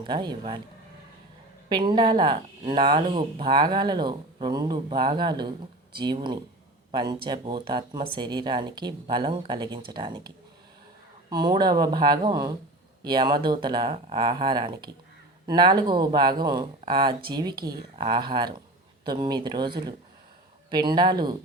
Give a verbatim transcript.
విధంగా ఇవ్వాలి. పిండాల నాలుగు భాగాలలో రెండు భాగాలు జీవుని పంచభూతాత్మ శరీరానికి బలం కలిగించడానికి, మూడవ భాగం యమదూతల ఆహారానికి, నాలుగవ భాగం ఆ జీవికి ఆహారం. తొమ్మిది రోజులు పిండాలు